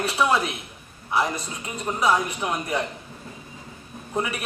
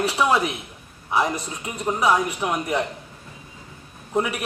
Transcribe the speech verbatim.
ఇష్టం, అది ఆయన సృష్టించుకున్నది ఆయన ఇష్టం అంతే. కొన్నిటికి